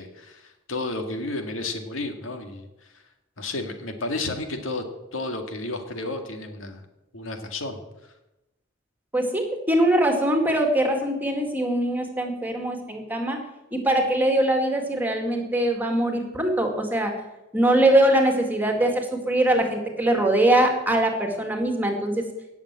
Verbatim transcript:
todo lo que vive merece morir, ¿no? Y no sé, me, me parece a mí que todo, todo lo que Dios creó tiene una, una razón. Pues sí, tiene una razón, pero ¿qué razón tiene si un niño está enfermo, está en cama? ¿Y para qué le dio la vida si realmente va a morir pronto? O sea, no le veo la necesidad de hacer sufrir a la gente que le rodea, a la persona misma. Entonces,